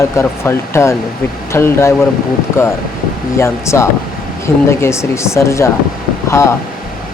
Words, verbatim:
Phaltan Vitthal driver बुतकर यांचा हिंदकेसरी सर्जा हा